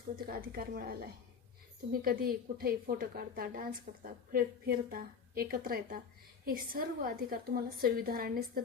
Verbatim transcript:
सांस्कृतिक अधिकार मिळाला आहे. तुम्ही कधी कुठेही फोटो काढता, डान्स करता, फिर फिरता, एकत्र येता, हे सर्व अधिकार तुम्हाला संविधानानेच तर